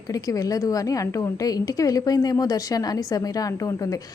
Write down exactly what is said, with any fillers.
ఎక్కడికి వెళ్ళదు అని అంటూ ఉంటే ఇంటికి వెళ్ళిపోయిందేమో దర్శన్ అని సమీర అంటూ ఉంటుంది.